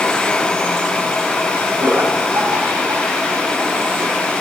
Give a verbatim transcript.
(no speech)